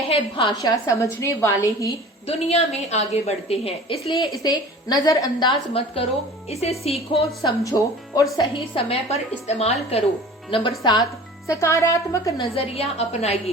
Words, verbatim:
यह भाषा समझने वाले ही दुनिया में आगे बढ़ते हैं, इसलिए इसे नजरअंदाज मत करो, इसे सीखो, समझो और सही समय पर इस्तेमाल करो। नंबर सात, सकारात्मक नजरिया अपनाइए।